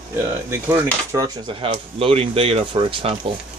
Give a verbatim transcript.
uh, including instructions that have loading data, for example.